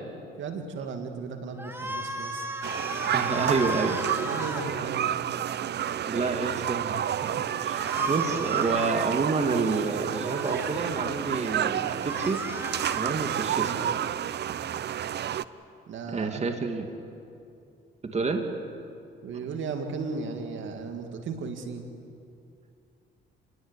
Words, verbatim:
Fiyat içiyorlar anne bir dakika kadar konuşuyoruz. Ayo ayo. لا بص وعموما اللي انت قلت لي انا عندي تكسي عندي تكسي لا شايف بتقول ايه؟ بيقول يا مكان يعني منطقتين كويسين